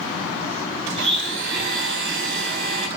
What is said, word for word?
(no speech)